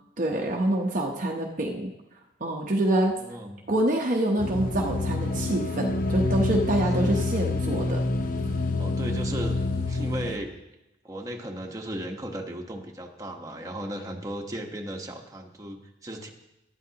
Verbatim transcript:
对，然后那种早餐的饼，哦、就觉得哦，国内很有那种早餐的气氛，就都是大家都是现做的。哦，对，就是因为国内可能就是人口的流动比较大嘛，然后呢，很多街边的小摊都就是挺